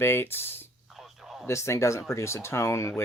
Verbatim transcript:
baits. This thing doesn't produce a tone, which